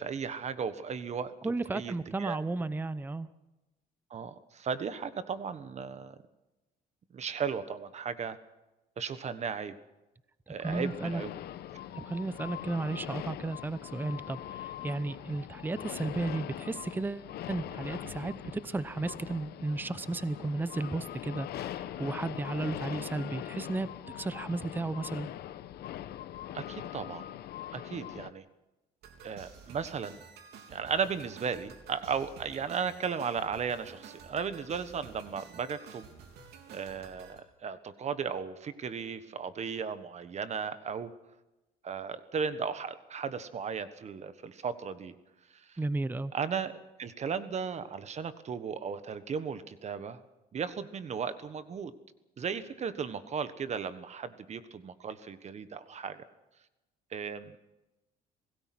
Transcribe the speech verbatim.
في أي حاجة وفي أي وقت كل وفي فئات أي المجتمع اتجاه. عمومًا يعني آه. آه، فدي حاجة طبعًا مش حلوة طبعًا، حاجة باشوفها إنها عيب، طب آآ خلّيني عيب من أسألك عيوبهم مش طب خلّيني أسألك كده معلش هاقاطعك كده أسألك سؤال، طب يعني التعليقات السلبية دي بتحس كده إن التعليقات دي ساعات بتكسر الحماس كده إن الشخص مثلًا يكون منزّل post كده وحد يعلّق له تعليق سلبي، تحس إن هي بتكسر الحماس بتاعه مثلًا؟ أكيد طبعًا، أكيد يعني آآ مثلًا يعني أنا بالنسبة لي أ أو يعني أنا هاتكلم على عليّا أنا شخصيًا، أنا بالنسبة لي مثلًا لمّا باجي أكتب آآ اعتقادي أو فكري في قضية معيّنة أو آآ trend أو ح حدث معيّن في ال في الفترة دي، جميل آه. أنا الكلام ده علشان أكتبه أو أترجمه لكتابة، بياخد منّي وقت ومجهود، زي فكرة المقال كده لمّا حد بيكتب مقال في الجريدة أو حاجة، آمم